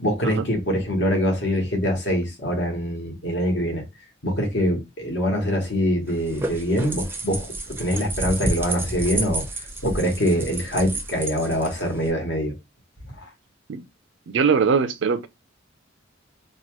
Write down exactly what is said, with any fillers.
¿Vos crees que, por ejemplo, ahora que va a salir el G T A seis, ahora en el año que viene, ¿vos crees que eh, lo van a hacer así de, de bien? ¿Vos, vos tenés la esperanza de que lo van a hacer bien o, o crees que el hype que hay ahora va a ser medio desmedio? Yo la verdad espero que